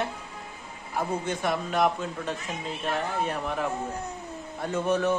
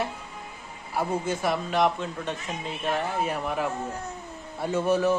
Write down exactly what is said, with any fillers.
अबू के सामने आपको इंट्रोडक्शन नहीं कराया, ये हमारा अबू है। हेलो बोलो।